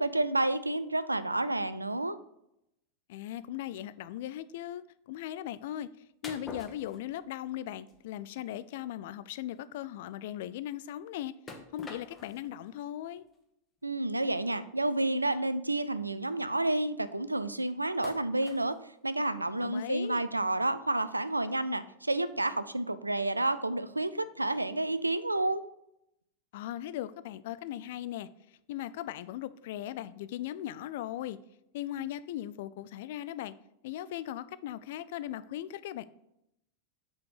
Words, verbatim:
và trình bày ý kiến rất là rõ ràng nữa. À, cũng đa dạng hoạt động ghê hết chứ, cũng hay đó bạn ơi. Nhưng mà bây giờ ví dụ nếu lớp đông đi bạn, thì làm sao để cho mà mọi học sinh đều có cơ hội mà rèn luyện kỹ năng sống nè, không chỉ là các bạn năng động thôi. Ừm, nếu vậy nha, giáo viên đó nên chia thành nhiều nhóm nhỏ đi và cũng thường xuyên hoán đổi thành viên nữa. Mấy cái hoạt động luân Đồng phiên ý. vai trò đó hoặc là phản hồi nhanh nè sẽ giúp cả học sinh rụt rè đó cũng được khuyến khích thể hiện cái ý kiến luôn. Ờ, thấy được các bạn ơi, cái này hay nè. Nhưng mà có bạn vẫn rụt rè á bạn, dù chia nhóm nhỏ rồi. Thì ngoài giao cái nhiệm vụ cụ thể ra đó bạn, thì giáo viên còn có cách nào khác á để mà khuyến khích các bạn